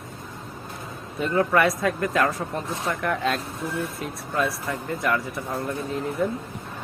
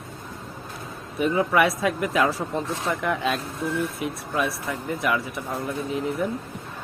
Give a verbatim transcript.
তো এগুলোর প্রাইস থাকবে তেরোশো পঞ্চাশ টাকা, একদমই ফিক্সড প্রাইস থাকবে, যার যেটা ভালো লাগে নিয়ে নেবেন।